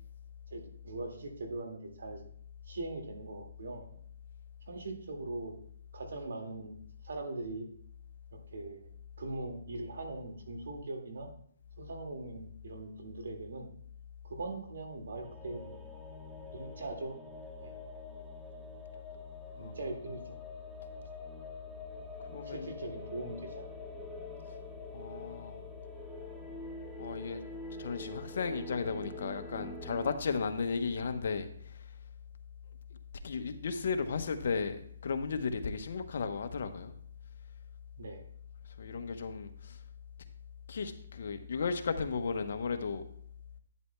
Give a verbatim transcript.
제, 누가 시집 제도라는 게 잘 시행이 되는 것 같고요. 현실적으로 가장 많은 사람들이 이렇게 근무 일을 하는 중소기업이나 소상공인 이런 분들에게는 그거는 그냥 말 그대로 문자죠. 네, 문자일 뿐이죠. 큰 실질적인 도움이 되지 않아요. 어, 어, 이게 저는 지금 학생 입장이다 보니까 약간 잘 와닿지는 않는 얘기이긴 한데 특히 뉴- 뉴스를 봤을 때 그런 문제들이 되게 심각하다고 하더라고요. 네, 그래서 이런 게 좀 특히 그 육아휴직 같은 부분은 아무래도